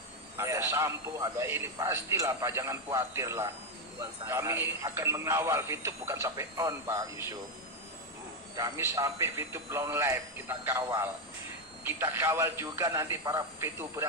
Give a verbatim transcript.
ada ya. sampo, ada ini, pastilah Pak, jangan khawatir lah. Kami akan mengawal VTube bukan sampai on Pak Yusuf. Kami sampai VTube long live kita kawal. Kita kawal juga nanti para VTuber